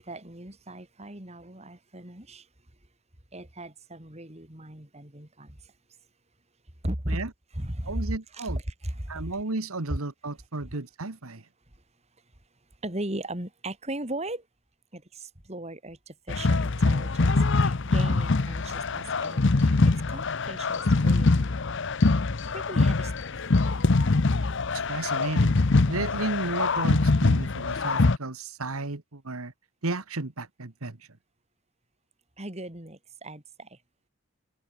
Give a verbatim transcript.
That new sci fi novel I finished, it had some really mind bending concepts. Oh yeah? What was it called? I'm always on the lookout for good sci-fi. The um, Echoing Void, it explored artificial intelligence gaining consciousness and its communications brilliantly. It's pretty heavy stuff. It's fascinating. Did it lean more towards the philosophical side or the action-packed adventure? A good mix, I'd say.